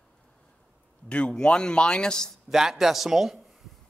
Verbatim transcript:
Do one minus that decimal,